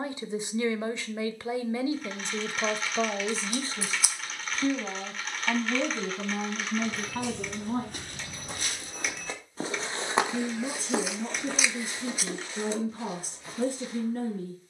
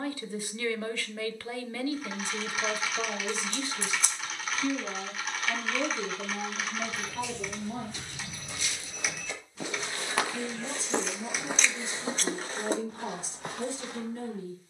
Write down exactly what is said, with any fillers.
The light of this new emotion made plain many things he had passed by as useless, puerile, unworthy of a man of mental calibre and might. He not here, not before these people driving past, most of whom know me,